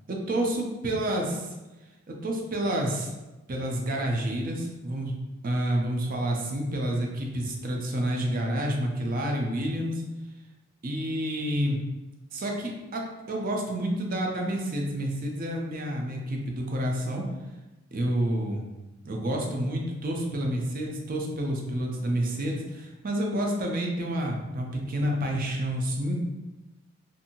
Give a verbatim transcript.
Eu torço pelas, eu torço pelas, pelas garageiras, vamos, ah, vamos falar assim, pelas equipes tradicionais de garagem, McLaren, Williams. E só que a- eu gosto muito da, da Mercedes. Mercedes é a minha, minha equipe do coração. Eu, eu gosto muito, torço pela Mercedes, torço pelos pilotos da Mercedes, mas eu gosto também de ter uma, uma pequena paixão assim